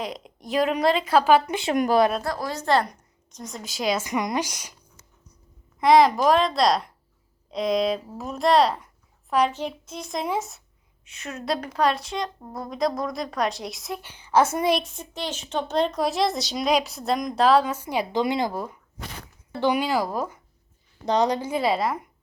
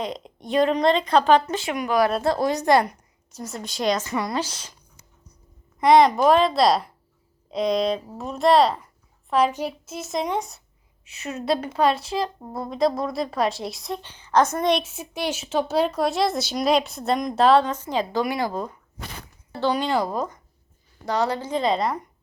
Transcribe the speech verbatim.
Yorumları kapatmışım bu arada. O yüzden kimse bir şey yazmamış. He bu arada e, burada fark ettiyseniz şurada bir parça, bu bir de burada bir parça eksik. Aslında eksik değil. Şu topları koyacağız da şimdi hepsi de dağılmasın ya. Domino bu. Domino bu. Dağılabilir her an.